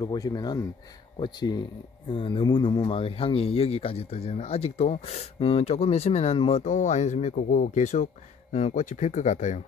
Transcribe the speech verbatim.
보시면은 꽃이 어, 너무너무 막 향이 여기까지 떠지는, 아직도 어, 조금 있으면은 뭐 또 아니습니까, 그 계속 어, 꽃이 필 것 같아요.